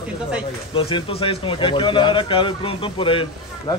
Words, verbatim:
doscientos seis, como que aquí van a ver acá, le preguntan por él.